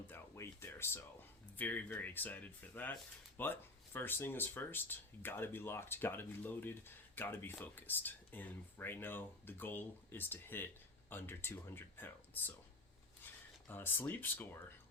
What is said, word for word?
without weight there. So very, very excited for that. But first thing is first, gotta be locked, gotta be loaded, gotta be focused. And right now the goal is to hit under two hundred pounds. So uh, sleep score